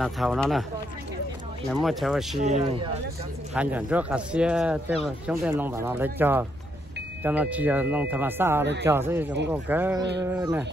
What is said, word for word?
thầu nó nè nếu mà theo thì hành nhận trước cả xe theo chúng ta nông bảo nó lấy cho cho nó chia nông thảm sa lấy cho thì chúng có cái này